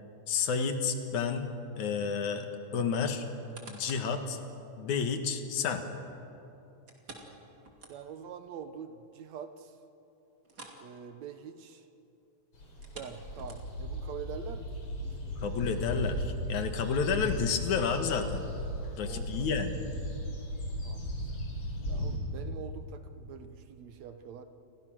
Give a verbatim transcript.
Sait, ben, e, Ömer, Cihat, Behiç, sen. Yani o zaman ne oldu? Cihat, e, Behiç, ben. Tamam. E bunu kabul ederler mi? Kabul ederler. Yani kabul ederler, güçlüler abi zaten. Rakip iyi yani. Ya benim olduğum takım böyle güçlü gibi şey yapıyorlar.